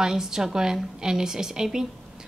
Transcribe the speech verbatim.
Instagram and this is A B.